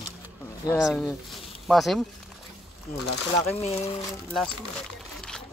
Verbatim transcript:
Yan. Masim? Wala. Sa laki may lasim.